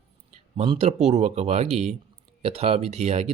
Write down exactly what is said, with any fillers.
ಮಂತ್ರಪೂರ್ವಕವಾಗಿ ಯಥಾವಿಧಿಯಾಗಿ